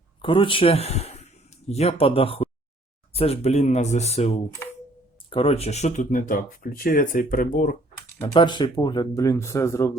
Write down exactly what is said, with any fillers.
Коротше, я подахую. Це ж, блін, на ЗСУ. Коротше, що тут не так? Включив я цей прибор. На перший погляд, блін, все зроблено.